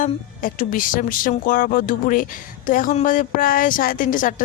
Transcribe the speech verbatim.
একটু বিশ্রাম বিশ্রাম করার পর দুপুরে তো এখন বাজে প্রায় সাড়ে তিনটে চারটে